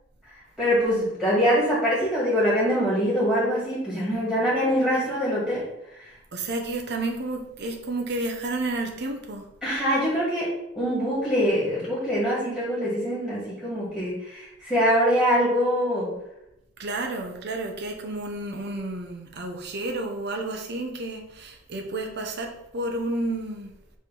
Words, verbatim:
Pero, pues, había desaparecido, digo, lo habían demolido o algo así, pues ya no, ya no había ni rastro del hotel. O sea que ellos también como, es como que viajaron en el tiempo. Ajá, yo creo que un bucle, bucle, ¿no? Así luego les dicen así como que se abre algo. Claro, claro, que hay como un, un agujero o algo así en que eh, puedes pasar por un,